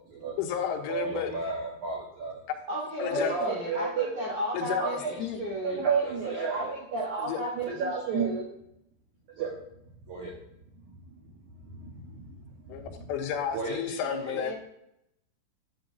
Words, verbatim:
It's all good, but okay, wait a minute. I think that all have this is true. Wait a minute. I think that all have this is true. Go ahead. I apologize to you, sir, for that.